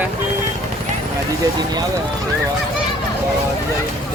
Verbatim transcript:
જીજાજીની આવે